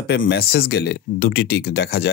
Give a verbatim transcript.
Message গেলে দুটি tick দেখা যায়।